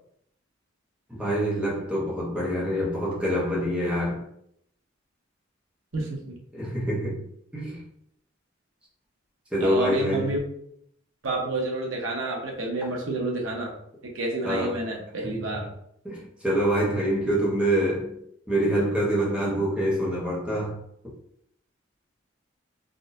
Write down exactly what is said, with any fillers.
भाई लग तो बहुत बढ़िया रही है, बहुत गजब बनी है यार। चलो तो भाई अभी फिर। मम्मी पापा को जरूर दिखाना, अपने फैमिली मेंबर्स को जरूर दिखाना कि कैसी बनाई है हाँ मैंने पहली बार। चलो भाई, थैंक यू, तुमने मेरी हेल्प कर दी, वरना आज भूखे ही सोना पड़ता।